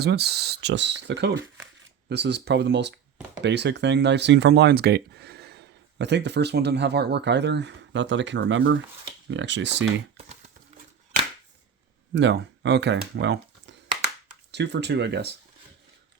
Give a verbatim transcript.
It's just the code. This is probably the most basic thing I've seen from Lionsgate. I think the first one didn't have artwork either, not that I can remember. Let me actually see. No. Okay, well, two for two, I guess.